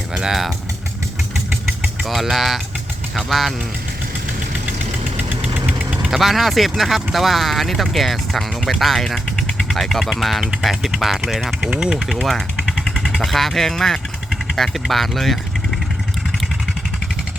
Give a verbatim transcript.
มาแล้วก่อนละชาวบ้านชาวบ้านห้าสิบนะครับแต่ว่าอันนี้ต้องแก่สั่งลงไปใต้นะขายก็ประมาณแปดสิบบาทเลยนะครับโอ้ถือว่าราคาแพงมากแปดสิบบาทเลยอ่ะ